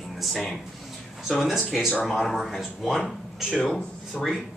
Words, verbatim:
being the same. So in this case, our monomer has one, two, three,